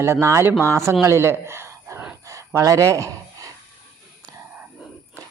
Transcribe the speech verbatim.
അല്ല നാല് മാസങ്ങളിൽ വളരെ